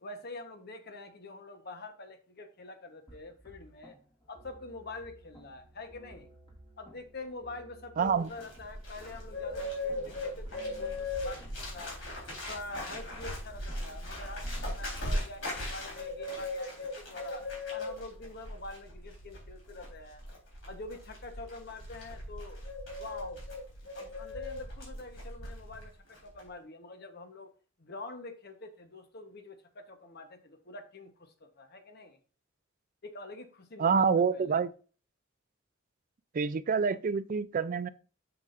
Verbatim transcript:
वैसे ही हम लोग देख रहे हैं कि जो हम लोग बाहर पहले क्रिकेट खेला करते थे फील्ड में, अब सब कोई मोबाइल में खेल रहा है, है कि नहीं? अब देखते हैं मोबाइल में सब हाँ। कुछ रहता है। पहले हम लोग ज्यादा देखते थे, और हम लोग दिन भर मोबाइल में क्रिकेट खेल खेलते रहते हैं, और जो भी छक्का चौका मारते हैं तो वाह, अंदर अंदर खुश होता है कि चलो मैंने मोबाइल में छक्का चौका मार दिया। मगर जब हम लोग ग्राउंड में खेलते थे, दोस्तों के बीच में छक्का चौका मारते थे, तो पूरा टीम खुश था, है कि नहीं? एक अलग ही खुशी। हाँ वो तो भाई फिजिकल एक्टिविटी करने में